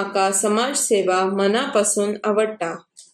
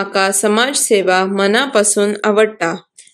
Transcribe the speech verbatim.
माका समाजसेवा मनापासून आवडता.